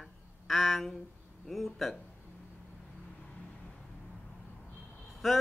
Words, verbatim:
an ngu tực